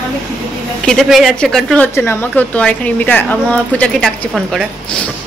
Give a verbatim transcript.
খিদে পেয়ে যাচ্ছে, কন্ট্রোল হচ্ছে না আমাকেও তো। আর এখানে মিকা আমার পূজাকে ডাকছে ফোন করে।